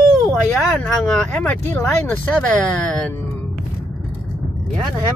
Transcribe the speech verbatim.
Ayan ang uh, M R T Line seven. Yan ang